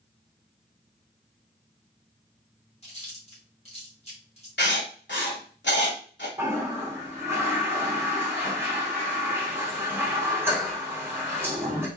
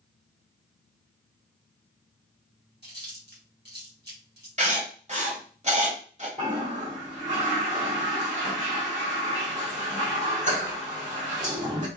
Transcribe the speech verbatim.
(no speech)